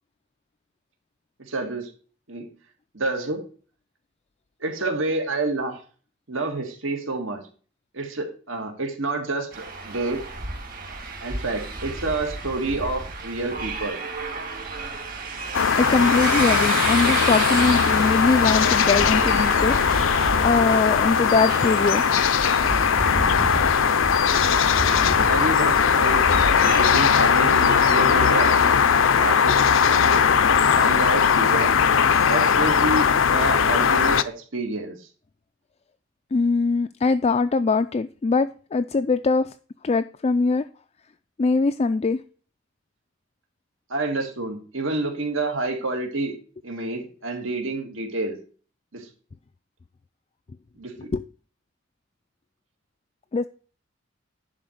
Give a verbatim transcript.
It's absolutely does. No? It's a way I love love history so much. It's uh, it's not just date and fact. It's a story of real people. I completely agree. And this documentary made me want to delve into deeper uh, into that period. Me one day getting honest with you is a unlike period. What will be the ultimate experience? Mm, I thought about it, but it's a bit of trek from here. Maybe someday. I understood. Even looking a high quality image and reading details. This